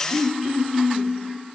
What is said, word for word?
(no speech)